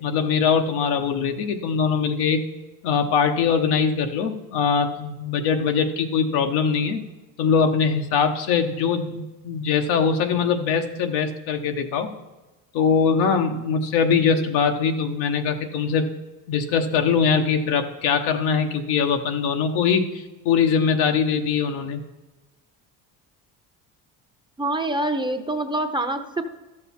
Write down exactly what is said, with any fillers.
मतलब मेरा और तुम्हारा बोल रहे थे कि तुम दोनों मिलके एक पार्टी ऑर्गेनाइज कर लो। बजट बजट की कोई प्रॉब्लम नहीं है। तुम लोग अपने हिसाब से जो जैसा हो सके मतलब बेस्ट से बेस्ट करके दिखाओ। तो ना मुझसे अभी जस्ट बात हुई तो मैंने कहा कि तुमसे डिस्कस कर लूँ यार कि फिर अब क्या करना है, क्योंकि अब अपन दोनों को ही पूरी जिम्मेदारी दे दी है उन्होंने। हाँ यार, ये तो मतलब अचानक से